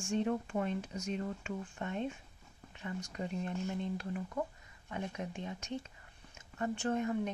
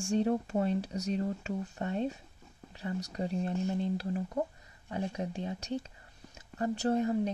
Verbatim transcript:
Zero point zero two five grams कर रही हूँ, यानी मैंने इन दोनों को अलग कर दिया। ठीक, अब जो है हम